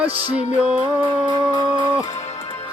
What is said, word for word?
하시며